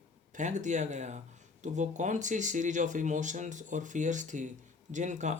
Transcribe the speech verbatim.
फेंक दिया गया, तो वो कौन सी सीरीज ऑफ इमोशंस और फियर्स थी जिनका